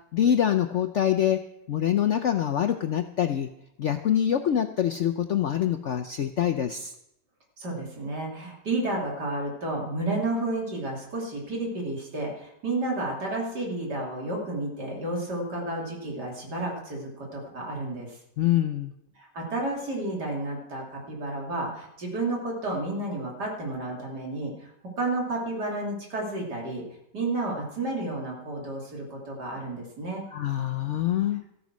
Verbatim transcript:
リーダーの交代で群れの仲が悪くなったり、逆に良くなったりすることもあるのか知りたいです。そうですね。リーダーが変わると群れの雰囲気が少しピリピリして、みんなが新しいリーダーをよく見て様子を伺う時期がしばらく続くことがあるんです。うん。新しいリーダーになったカピバラは自分のことをみんなに分かってもらうために他のカピバラに近づいたりみんなを集めるような行動をすることがあるんですね。ああ。